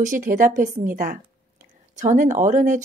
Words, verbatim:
롯이 대답했습니다. 저는 어른의